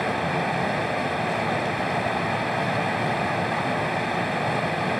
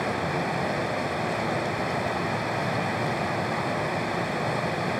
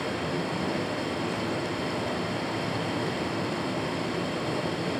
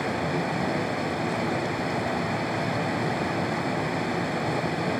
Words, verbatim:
(no speech)